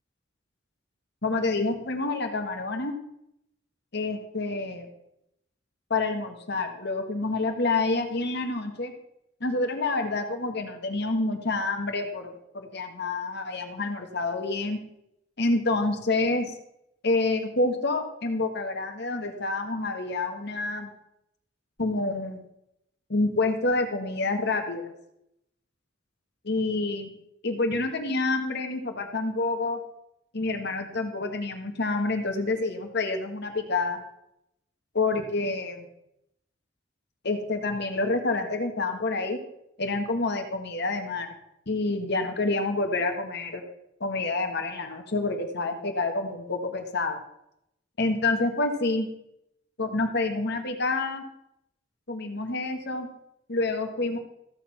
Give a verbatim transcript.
Como te dije, fuimos a la Camarona, este, para almorzar. Luego fuimos a la playa y en la noche, nosotros la verdad como que no teníamos mucha hambre por, porque ajá, habíamos almorzado bien. Entonces, eh, justo en Boca Grande, donde estábamos, había una, como un, un puesto de comidas rápidas. Y, y pues yo no tenía hambre, mis papás tampoco, y mi hermano tampoco tenía mucha hambre, entonces decidimos pedirnos una picada, porque este, también los restaurantes que estaban por ahí eran como de comida de mar, y ya no queríamos volver a comer comida de mar en la noche, porque sabes que cae como un poco pesado. Entonces, pues sí, co- nos pedimos una picada, comimos eso, luego fuimos